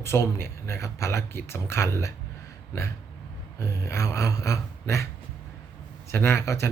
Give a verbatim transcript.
ส้มเนี่ยนะครับภารกิจสำคัญเลยนะเออเอาเอาเอานะชนะก็ชนะ